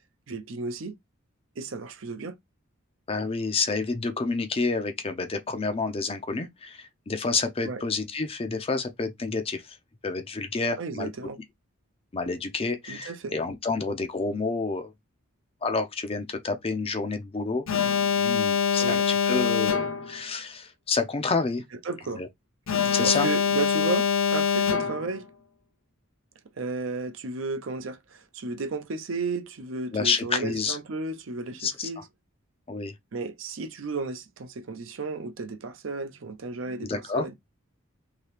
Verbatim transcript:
Vaping aussi et ça marche plutôt bien. Ah oui, ça évite de communiquer avec, heu, bah, des premièrement des inconnus. Des fois, ça peut être Ouais, positif et des fois, ça peut être négatif. Ils peuvent être vulgaires, ouais, exactement. malpolis, mal éduqués Tout à et fait. entendre des gros mots, heu, alors que tu viens de te taper une journée de boulot. Mmh, c'est un petit peu ça contrarie, C'est pas top, quoi. heu, c'est Parce ça. que, bah, tu vois, après ton travail, heu, tu veux, comment dire? Tu veux décompresser, tu veux te te Lâcher relaxer un prise, peu, tu veux lâcher c'est ça. prise. Oui, Mais si tu joues dans des dans ces conditions où tu as des personnes qui vont t'injurier, des d'accord. personnes